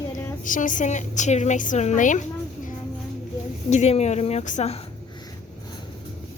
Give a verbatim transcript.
Şimdi seni çevirmek zorundayım. Gidemiyorum yoksa.